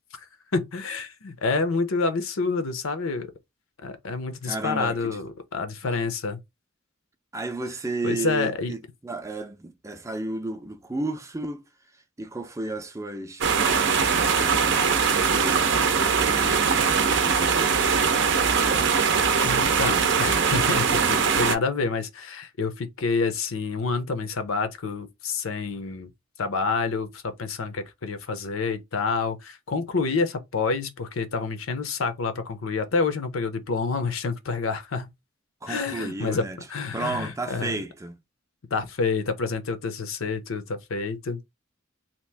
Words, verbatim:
É muito absurdo, sabe? É, é muito Caramba, que dif- disparado a diferença. aí Pois você é, e- é, é, saiu do, do curso e qual foi as suas então, tem nada a ver, mas eu fiquei assim, um ano também sabático, sem trabalho, só pensando o que é que eu queria fazer e tal. Concluí essa pós, porque estavam me enchendo o saco lá para concluir. Até hoje eu não peguei o diploma, mas tenho que pegar. concluiu, Mas a- né? Tipo, pronto, tá é, feito. tá feito, apresentei o T C C, tudo tá feito.